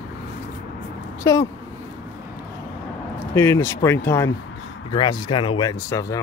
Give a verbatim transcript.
So maybe in the springtime, the grass is kind of wet and stuff. So